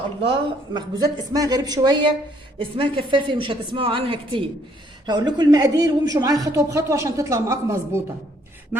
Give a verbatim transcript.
الله مخبوزات اسمها غريب شويه، اسمها كفافي، مش هتسمعوا عنها كتير. هقول لكم المقادير وامشوا معايا خطوه بخطوه عشان تطلع معاكم مظبوطه.